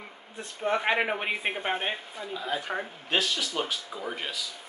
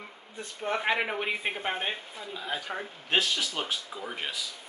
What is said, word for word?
this book. I don't know. What do you think about it? On your uh, card? This just looks gorgeous.